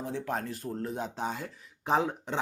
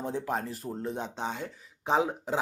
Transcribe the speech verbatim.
मध्ये पाणी सोडलं जात आहे. काल